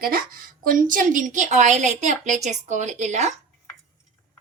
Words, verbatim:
కదా, కొంచెం దీనికి ఆయిల్ అయితే అప్లై చేసుకోవాలి ఇలా.